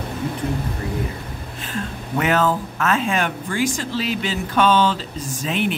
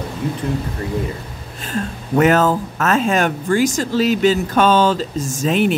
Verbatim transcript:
YouTube creator? Well, I have recently been called zany.